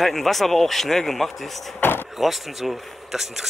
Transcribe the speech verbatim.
Was aber auch schnell gemacht ist, Rost und so, das interessiert